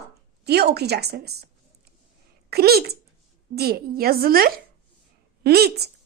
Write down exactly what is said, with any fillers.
diye okuyacaksınız. Knit diye yazılır. Nit